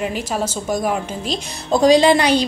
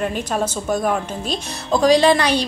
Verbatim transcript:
రండి, చాలా సూపర్గా ఉంటుంది. ఒకవేళ నా ఈ